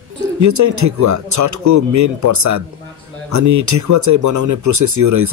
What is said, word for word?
यो चाहिँ ठेकुवा छठको मेन प्रसाद अनि ठेकुवा चाहिँ बनाउने प्रोसेस यो रहेछ